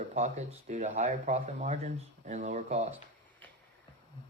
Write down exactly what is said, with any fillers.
pockets due to higher profit margins and lower cost.